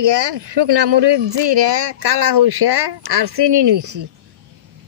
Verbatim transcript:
শুকনা মরিচ, জিরা, কালা হইসা আর চিনি নিয়েছি।